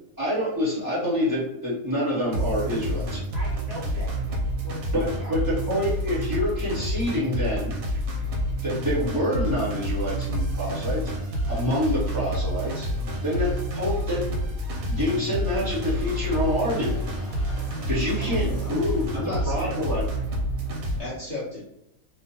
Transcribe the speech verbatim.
I don't, listen, I believe that, that none of them are Israelites. I know that. But, but the point, if you're conceding then that there were non-Israelites in the proselytes, among the proselytes, then that point that you said matches defeats your own argument. Because you can't prove that the proselyte accepted